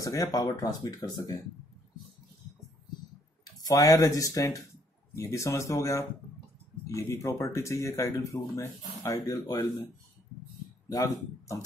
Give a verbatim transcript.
सके या power transmit कर सके। फायर रेजिस्टेंट, ये भी समझते हो गए आप, ये भी प्रॉपर्टी चाहिए एक आइडियल फ्लूइड में, आइडियल ऑयल में। आग